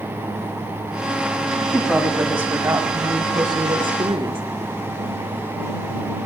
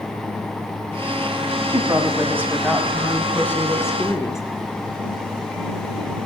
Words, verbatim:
He probably has forgotten how to push his excuse.